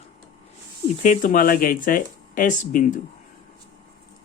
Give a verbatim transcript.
इथे तुम्हाला घ्यायचा आहे एस बिंदू.